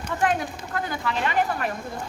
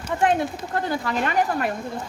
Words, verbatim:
타자에는 포토카드는 당일 안에서만 영수증